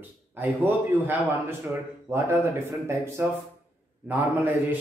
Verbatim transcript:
I hope you have understood what are the different types of normalization